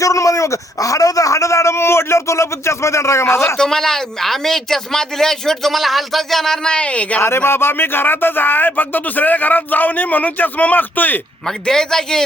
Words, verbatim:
करून मध्ये हाडवत हाडत हाड मोडल्यावर तुला चष्मा देणार का माझा? तुम्हाला आम्ही चष्मा दिल्याशिवाय तुम्हाला हालताच येणार नाही. अरे बाबा मी घरातच आहे, फक्त दुसऱ्या घरात जाऊ नये म्हणून चष्मा मागतोय. मग द्यायचा की